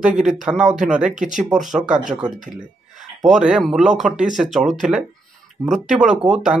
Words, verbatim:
उदयगिरी थाना अधीन में किछि वर्ष कार्य करथिले। परे मूल खटी से चलुथिले। मृत्यु बेलू